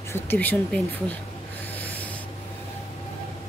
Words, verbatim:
সত্যি ভীষণ পেইনফুল।